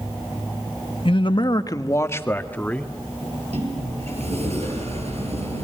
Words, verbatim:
In an American watch factory,